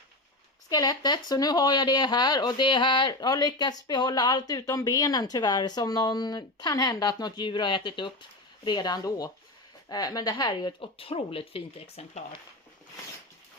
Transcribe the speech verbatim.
skelettet. Så nu har jag det här, och det här har lyckats behålla allt utom benen tyvärr, som någon kan hända att något djur har ätit upp redan då. Men det här är ju ett otroligt fint exemplar.